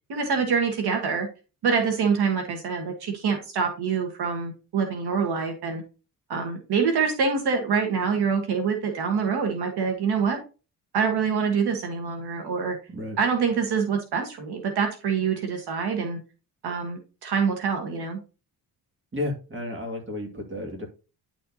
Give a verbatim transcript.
You guys have a journey together, but at the same time, like I said, like, she can't stop you from living your life, and, um, maybe there's things that right now you're okay with that down the road you might be like, "You know what? I don't really wanna do this any longer," or, Right. "I don't think this is what's best for me," but that's for you to decide, and, um, time will tell, you know? Yeah, and I like the way you put that. It